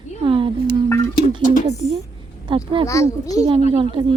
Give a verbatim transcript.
আর ঘিউটা দিয়ে তারপরে এখন উপর থেকে আমি জলটা দিয়ে